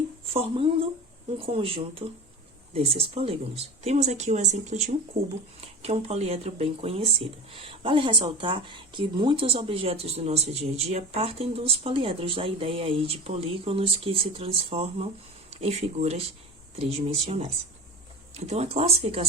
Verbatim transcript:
formando um conjunto desses polígonos. Temos aqui o exemplo de um cubo, que é um poliedro bem conhecido. Vale ressaltar que muitos objetos do nosso dia a dia partem dos poliedros, da ideia aí de polígonos que se transformam em figuras tridimensionais. Então, a classificação